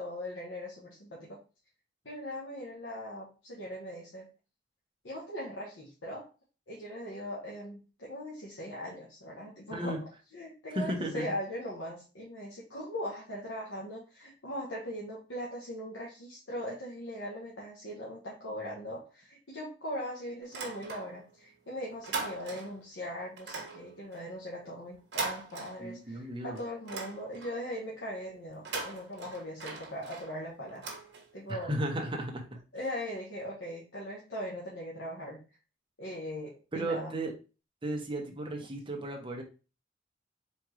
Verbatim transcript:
todo, el nene era súper simpático. Y la mira la señora y me dice, ¿y vos tenés registro? Y yo le digo, eh, tengo dieciséis años, ¿verdad? Tipo, no, tengo dieciséis años nomás. Y me dice, ¿cómo vas a estar trabajando? ¿Cómo vas a estar pidiendo plata sin un registro? Esto es ilegal, lo que estás haciendo, me estás cobrando. Y yo cobraba así veinticinco mil la hora. Y me dijo así que iba a denunciar, no sé qué, que iba a denunciar a todos mis, a mis padres, a todo el mundo. Y yo desde ahí me cagué de miedo. Y nunca más volví a hacer tocar, a tocar la pala. Tipo, desde ahí dije, ok, tal vez todavía no tenía que trabajar. Eh, y Pero nada. te, te decía tipo registro para poder